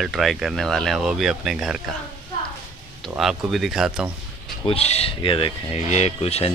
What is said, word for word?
Try करने वाले हैं, वो भी अपने घर का। तो आपको भी दिखाता हूँ कुछ। ये देखें, ये कुछ